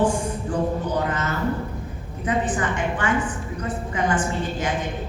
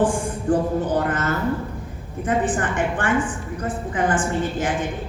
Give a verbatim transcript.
dua puluh orang, kita bisa advance request bukan last minute ya, jadi